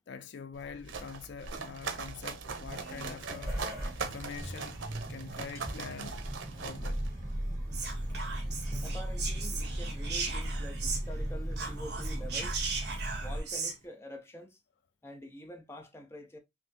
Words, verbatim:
That's a wild concept. Uh, concept. What kind of uh, information can correct plan for that? Sometimes the things you Apparently, see in ancient the religions like shadows historical are more than C O two just levels, shadows. volcanic eruptions, and even past temperature